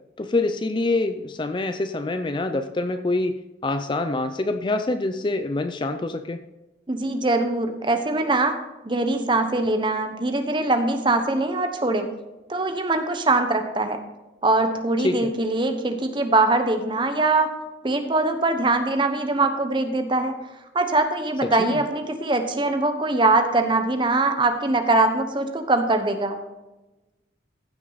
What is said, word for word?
तो फिर इसीलिए समय ऐसे समय में ना दफ्तर में कोई आसान मानसिक अभ्यास है जिनसे मन शांत हो सके? जी जरूर। ऐसे में ना गहरी सांसें लेना, धीरे धीरे लंबी सांसें लें और छोड़ें, तो ये मन को शांत रखता है। और थोड़ी ठीक देर है। के लिए खिड़की के बाहर देखना या पेड़ पौधों पर ध्यान देना भी दिमाग को ब्रेक देता है। अच्छा, तो ये सच बताइए, में? अपने किसी अच्छे अनुभव को याद करना भी ना आपकी नकारात्मक सोच को कम कर देगा।